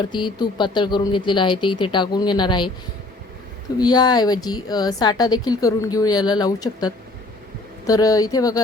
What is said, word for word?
वरती तूप पातळ करून घेतलेलं आहे ते इथे टाकून घेणार आहे. तुम्ही याऐवजी साठा देखील करून घेऊन याला लावू शकतात. तर इथे बघा